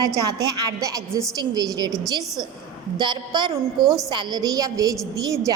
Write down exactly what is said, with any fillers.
चाहते हैं at the existing wage rate, जिस दर पर उनको सैलरी या वेज दी जा